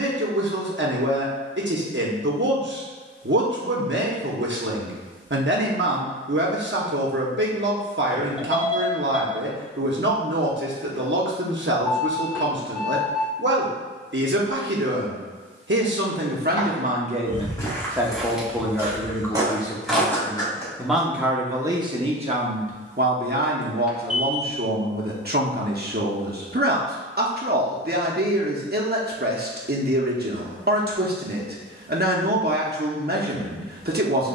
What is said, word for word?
Major whistles anywhere, it is in the woods. Woods were made for whistling. And any man who ever sat over a big log fire in Camper Library who has not noticed that the logs themselves whistle constantly, well, he is a pachyderm. Here's something a friend of mine gave me, said Paul, pulling out a wrinkled piece of paper. The man carried a valise in each hand, while behind him walked a longshoreman with a trunk on his shoulders. Perhaps, after all, the idea is ill expressed in the original, or a twist in it, and I know by actual measurement that it wasn't